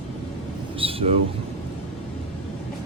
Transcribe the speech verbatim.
So